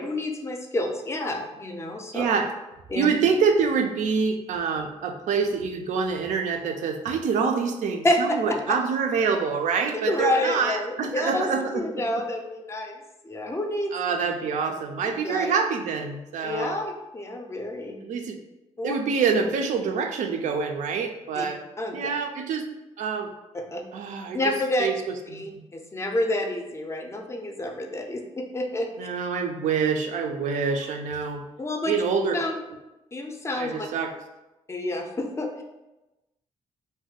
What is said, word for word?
who needs my skills? Yeah, you know, so Yeah. You yeah. would think that there would be um, a place that you could go on the internet that says, I did all these things. Tell me what jobs are available, right? But they're Right, not. right. Yes, you know, that'd be nice. Yeah, who needs Oh, that'd be awesome. I'd be very right. happy then. So Yeah, yeah, very. at least it, there would be an official direction to go in, right? But Oh, yeah, it just um ah, I Never just that takes what's easy. It's never that easy, right? Nothing is ever that easy. No, I wish, I wish, I know. Well, but Being you older sound you sound kind of like sucks. yeah.